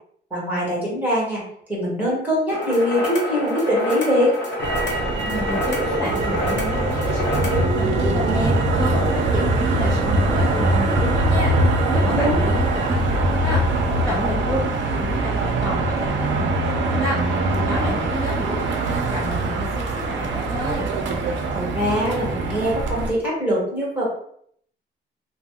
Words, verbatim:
Và ngoài tài chính ra nha, thì mình nên cân nhắc điều gì trước khi mình quyết định nghỉ việc? Mình cũng khuyến khích bạn thì bạn hãy nên chia sẻ với mình với bạn bè, không có nói chuyện với đời sống của bạn luôn đó nha. Nếu mà bạn nghĩ là bạn không đó, trọng mình luôn, là bạn còn phải là đó, đó là những cái dấu hiệu quan trọng mà mình phải xem xét lại bạn ơi. Thật ra là mình nghe có công ty áp lực nhưng mà